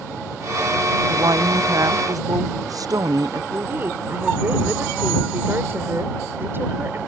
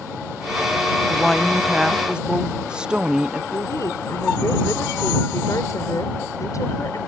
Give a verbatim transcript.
The winding path was both stony and pretty, and had great liberty with regard to her. We took her